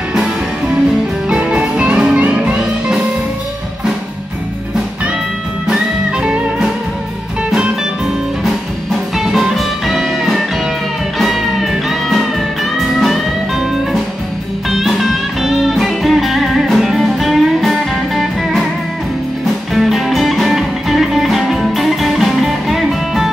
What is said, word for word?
(no speech)